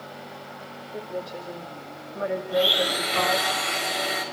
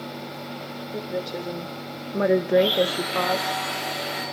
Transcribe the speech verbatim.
Patriotism, murdered Drake as she fought.